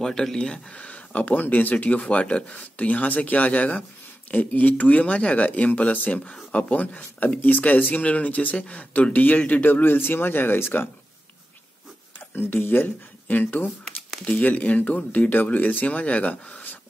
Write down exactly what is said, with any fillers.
water लिया है upon density of water, तो यहाँ से क्या आ जाएगा, ये टू एम आ जाएगा, एम प्लस एम अपॉन, अब इसका एलसीएम ले लो नीचे से, तो डीएल डी डब्ल्यू एलसीएम आ जाएगा इसका, DL into DL into D W LCM आ जाएगा,